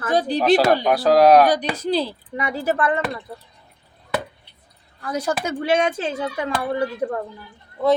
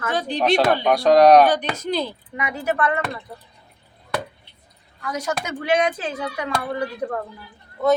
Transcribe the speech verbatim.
দিবি বললি দিসনি না দিতে পারলাম না তো আগের সপ্তাহে ভুলে গেছি এই সপ্তাহে মা বললো দিতে পারবো না ওই